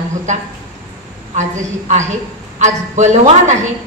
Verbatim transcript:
होता, आजही आहे, आज बलवान आहे।